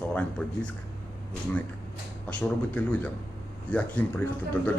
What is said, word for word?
Лань-Подільськ зник. А що робити людям? Як їм приїхати до